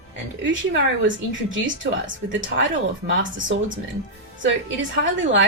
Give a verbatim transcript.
And Ushimari was introduced to us with the title of Master Swordsman, so it is highly likely